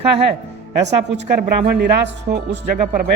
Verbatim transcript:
है। ऐसा पूछकर ब्राह्मण निराश हो उस जगह पर बैठ